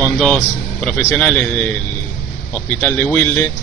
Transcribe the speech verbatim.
con dos profesionales del hospital de Wilde.